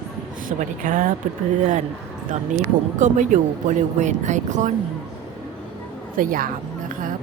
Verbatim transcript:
สวัสดีครับเพื่อนๆตอนนี้ผมก็มาอยู่บริเวณไอคอนสยามนะครับ